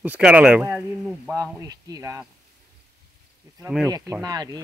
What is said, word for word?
os caras levam. Ali no barro estirado. Eu trabalhei aqui na areia.